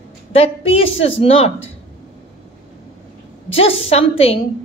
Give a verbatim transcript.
that peace is not just something